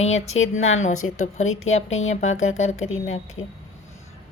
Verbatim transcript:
અહીંયા છેદ નાનો છે તો ફરીથી આપણે અહીંયા ભાગાકાર કરી નાખીએ।